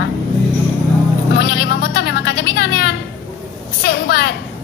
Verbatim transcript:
Mau nyoli motor memang kagak binan yan. Seubat.